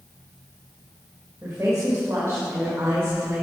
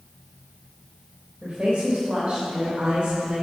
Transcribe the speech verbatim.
Her face was flushed and her eyes